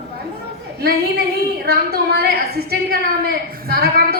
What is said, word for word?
नहीं नहीं, राम तो हमारे असिस्टेंट का नाम है, सारा काम तो